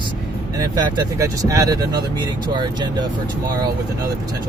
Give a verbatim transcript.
And in fact, I think I just added another meeting to our agenda for tomorrow with another potential